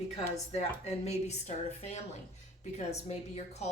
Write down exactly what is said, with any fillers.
because that, and maybe start a family, because maybe you're called